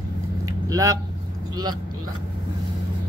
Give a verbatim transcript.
Lock, lock, lock.